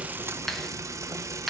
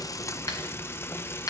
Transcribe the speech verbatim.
(no speech)